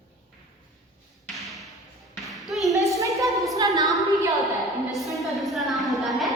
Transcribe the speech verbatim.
तो इन्वेस्टमेंट का दूसरा नाम भी क्या होता है? इन्वेस्टमेंट का दूसरा नाम होता है